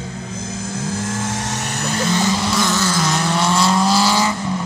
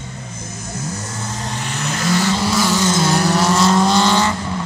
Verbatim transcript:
(no speech)